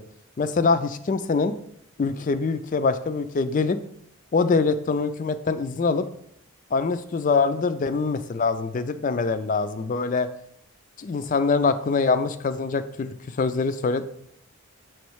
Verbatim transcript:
Mesela hiç kimsenin ülkeye, bir ülkeye, başka bir ülkeye gelip o devletten, o hükümetten izin alıp anne sütü zararlıdır dememesi lazım, dedirtmemeleri lazım. Böyle insanların aklına yanlış kazanacak türkü sözleri